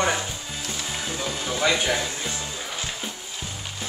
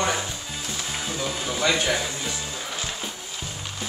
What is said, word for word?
the, the life jacket.